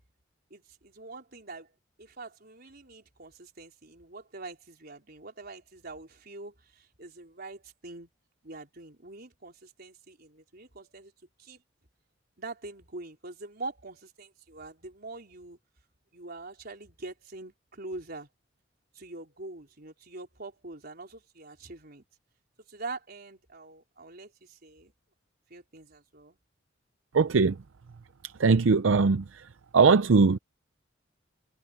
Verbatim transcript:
It's it's one thing that, in fact, we really need consistency in whatever it is we are doing, whatever it is that we feel is the right thing we are doing. We need consistency in it. We need consistency to keep that thing going, because the more consistent you are, the more you you are actually getting closer to your goals, you know, to your purpose, and also to your achievements. So to that end, i'll i'll let you say a few things as well. Okay, thank you. Um, I want to